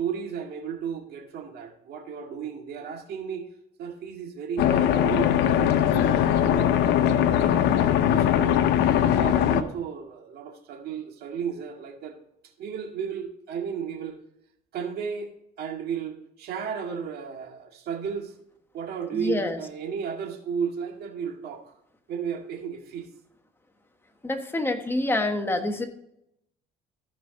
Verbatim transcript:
stories I'm able to get from that, what you are doing. They are asking me, sir, fees is very high, they are asking me to pay for this particular course. So I have also a lot of struggle strugglings uh, like that. We will we will I mean, we will convey and we'll share our uh, struggles, what are doing uh, Yes. any other schools, like that we will talk when we are paying a fees. Definitely, and uh, this is